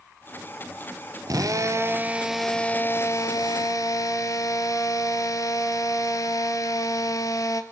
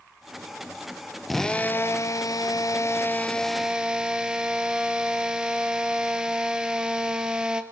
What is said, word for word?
(no speech)